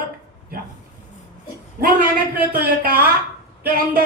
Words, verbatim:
गुरु नानक ने तो ये कहा कि अंदर